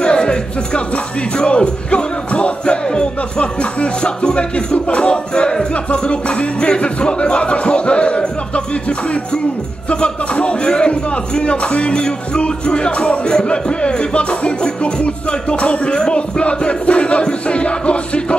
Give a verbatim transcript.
Przez każde drzwi wciąż gonią chłopce. Na czwarty styl szacunek jest super chłopce. Praca drobny między wschodem a zachodem. Prawda wiecie pryncu, zawarta w sobie. Kuna zmieniam tym i już luz czuję w lepiej nie walcz z tym, tylko puszczaj to w obie. Most blatem styl na wyższej jakości.